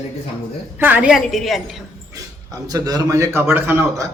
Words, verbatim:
सांगू दे. हा reality reality. आमचं घर म्हणजे कबाडखाना होता.